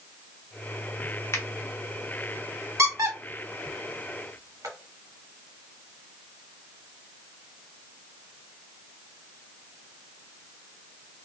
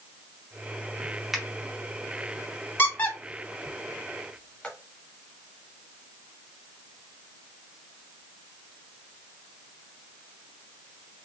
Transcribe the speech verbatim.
(no speech)